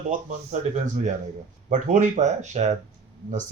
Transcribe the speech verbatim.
बहुत मन था डिफेंस में जाने का, बट हो नहीं पाया, शायद नसीब